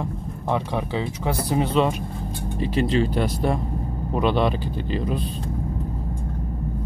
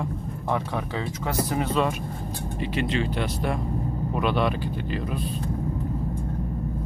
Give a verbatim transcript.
Arka arkaya üç kasisimiz var. İkinci viteste burada hareket ediyoruz.